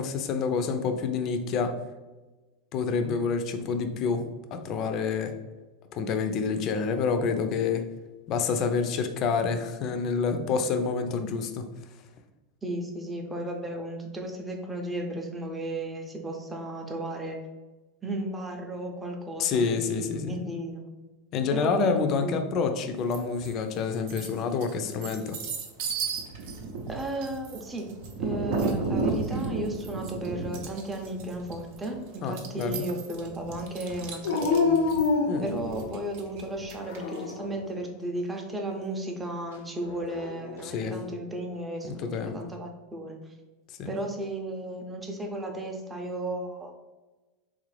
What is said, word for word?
essendo cose un po' più di nicchia, potrebbe volerci un po' di più a trovare appunto eventi del genere, però credo che basta saper cercare nel posto e al momento giusto. Sì, sì, sì, poi vabbè, con tutte queste tecnologie presumo che si possa trovare un bar o qualcosa Sì, sì, sì, sì. vicino. E in generale hai avuto anche E approcci con la musica, cioè ad esempio hai suonato qualche strumento? Eh, sì, eh, la verità io ho suonato per tanti anni il pianoforte, Ah, infatti bello. ho frequentato anche un'accademia, Mm, però poi ho dovuto lasciare perché giustamente per dedicarti alla musica ci vuole veramente sì, tanto impegno e molto soprattutto tempo. tanta passione. Sì. Però se non ci sei con la testa, io